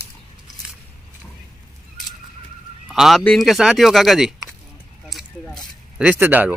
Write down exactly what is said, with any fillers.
आप भी इनके साथ ही हो काका जी? रिश्तेदार हो?